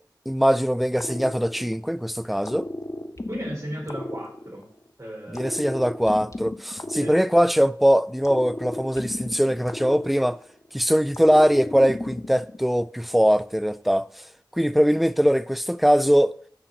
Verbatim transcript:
Immagino venga segnato da cinque in questo caso. Qui viene segnato da quattro. Viene segnato da quattro. Sì, perché qua c'è un po' di nuovo quella famosa distinzione che facevamo prima, chi sono i titolari e qual è il quintetto più forte in realtà. Quindi probabilmente allora in questo caso